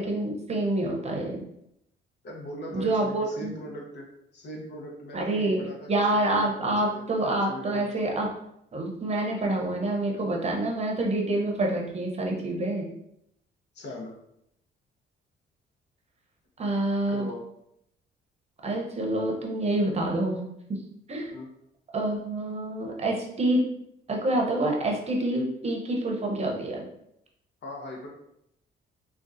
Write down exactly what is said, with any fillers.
लेकिन सेम नहीं होता ये। यार बोलना तो जो आप ऐसा है कि बोल, सेम प्रोडक्ट है, सेम प्रोडक्ट मैंने अरे नहीं पढ़ा था कि यार सेम आप प्रोडक्ट आप सेम तो प्रोडक्ट आप सेम तो प्रोडक्ट। ऐसे अब, मैंने पढ़ा हुआ है ना, मेरे को पता है ना, मैंने तो डिटेल में पढ़ रखी है ये सारी चीजें। चलो आ, करवाओ। अरे चलो तुम यही बता दो। हाँ, एस टी, कोई आता होगा, एस टी टी पी की फुल फॉर्म क्या होती है? हाँ हाइपर